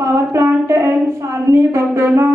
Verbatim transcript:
Power plant in Sarni, Bamdona.